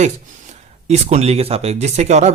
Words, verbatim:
इस कुंडली के सापेक्ष, जिससे क्या हो रहा है